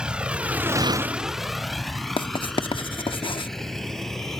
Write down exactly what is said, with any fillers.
(no speech)